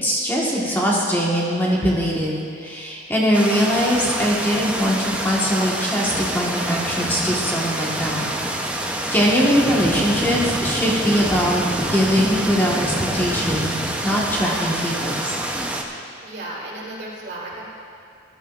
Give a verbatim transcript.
It's just exhausting and manipulative. And I realized I didn't want to constantly justify my actions to someone like that. Genuine relationships should be about giving without expectation, not tracking people.